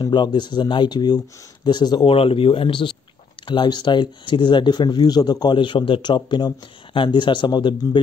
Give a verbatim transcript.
block. This is a night view. This is the overall view, and it's a lifestyle. See, these are different views of the college from the top, you know, and these are some of the buildings.